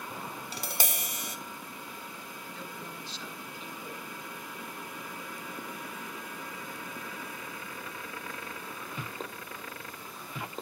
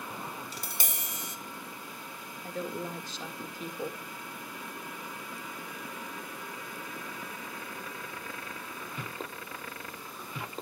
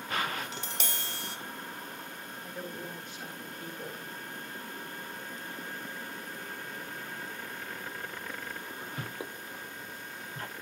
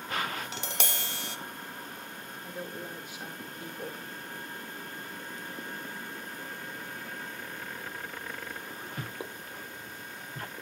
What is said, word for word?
I don't like shouting people.